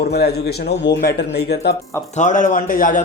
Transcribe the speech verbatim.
Normal education हो वो matter नहीं करता। अब थर्ड एडवांटेज आ जाता